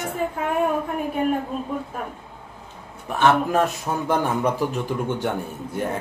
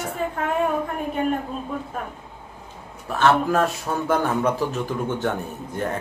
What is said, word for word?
আপনার সন্তান, আমরা তো যতটুকু জানি যে